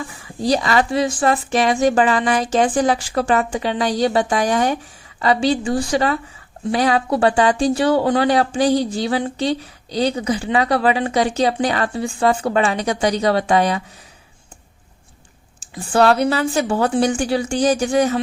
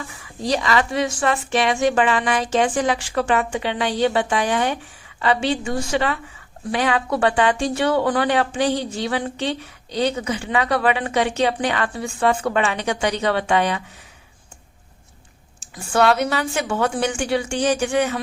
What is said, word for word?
ये आत्मविश्वास कैसे बढ़ाना है, कैसे लक्ष्य को प्राप्त करना है, ये बताया है। अभी दूसरा मैं आपको बताती हूँ, जो उन्होंने अपने ही जीवन की एक घटना का वर्णन करके अपने आत्मविश्वास को बढ़ाने का तरीका बताया। स्वाभिमान से बहुत मिलती जुलती है। जैसे हम